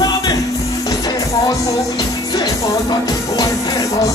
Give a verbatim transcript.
Say all, say all, but boy, say all.